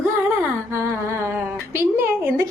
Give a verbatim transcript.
പിന്നെ എന്തൊക്കെ